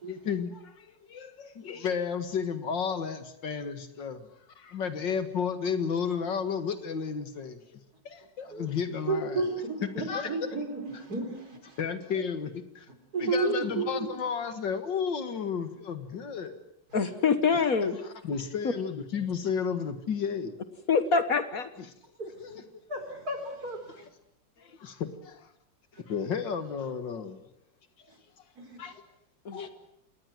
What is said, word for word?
Man, I'm sick of all that Spanish stuff. I'm at the airport, they loaded. I don't know what that lady said. I just get in the line. I can't wait. We got them at the Baltimore. I said, ooh, feel good. I'm saying what the people saying over the P A. The hell going on?